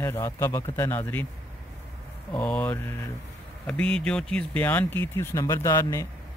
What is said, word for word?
रात का वक्त है नाजरीन, और अभी जो चीज़ बयान की थी उस नंबरदार ने